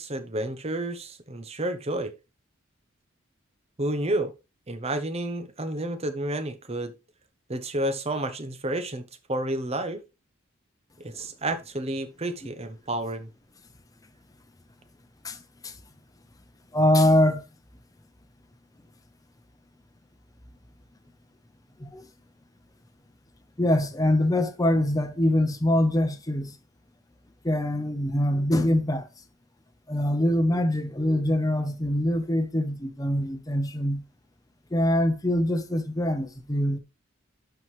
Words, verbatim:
adventures, and shared joy. Who knew? Imagining unlimited money could lead to so much inspiration for real life. It's actually pretty empowering. Uh, yes, and the best part is that even small gestures can have big impacts. A little magic, a little generosity, and a little creativity done with intention can feel just as grand as a daily.